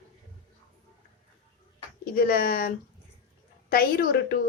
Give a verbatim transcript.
இதில் தயிர் ஒரு டூ